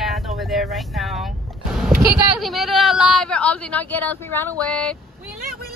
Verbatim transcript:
And over there right now. Okay guys, we made it alive. We're obviously not get us. We ran away. We lit, we lit.